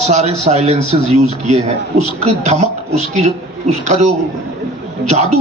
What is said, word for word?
सारे silences use किए हैं, उसकी धमक, उसकी जो उसका जो जादू